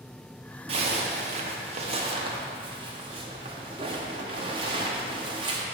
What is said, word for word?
(no speech)